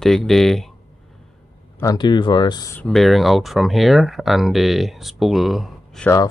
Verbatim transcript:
take the anti-reverse bearing out from here and the spool shaft